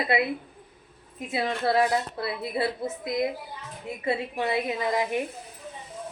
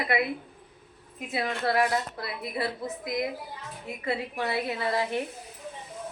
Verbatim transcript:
सकाळी किचनवरचा राडा, ही घर पुसते, ही कणिक मळाई घेणार आहे.